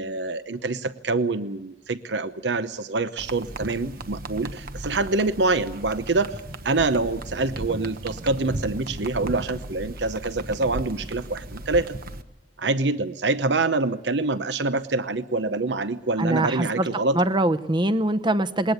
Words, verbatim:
آآ أنت لسه بتكوّن فكرة أو بتاع لسه صغير في الشغل فتمام مقبول، بس لحد limit معيّن، وبعد كده أنا لو اتسألت هو التاسكات دي ما اتسلمتش ليه؟ هاقول له عشان فلان كذا، كذا، كذا، وعنده مشكلة في واحد، اتنين، تلاتة عادي جدًا، ساعتها بقى أنا لمّا أتكلم ما ابقاش أنا بافتن عليك ولا بالوم عليك ولا أنا أنا بارمي عليك حذّرتك الغلط. مرّة واتنين وأنت ما استجبتش.